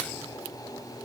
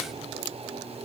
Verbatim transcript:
(no speech)